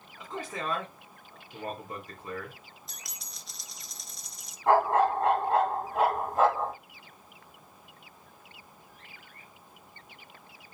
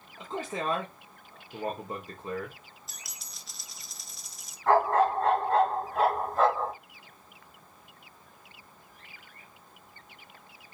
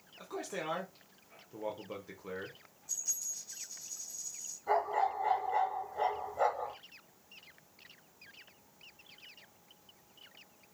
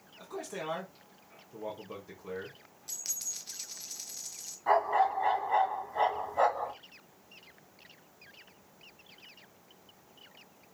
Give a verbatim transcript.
Of course they are, the Wogglebug declared.